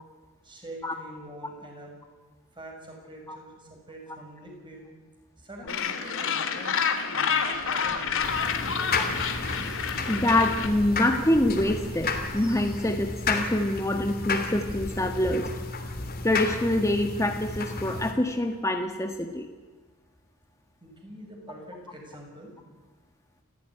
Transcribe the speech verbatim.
shake cream warm enough, fat separate separate from liquid. Suddenly, Dad, nothing wasted. Mindset is something modern food systems have lost. Traditional dairy practices for efficient by necessity. ghee is a perfect example.